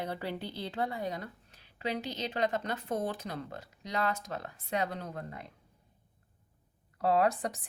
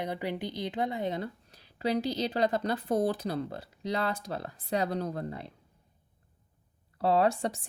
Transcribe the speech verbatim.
आएगा twenty eight वाला आएगा ना, ट्वेंटी एट वाला था अपना फोर्थ नंबर, लास्ट वाला सेवन ओवर नाइन, और सबसे